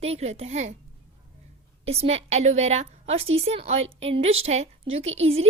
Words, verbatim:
देख लेते हैं। इसमें एलोवेरा और सीसम ऑयल एनरिच्ड है जो कि इजीली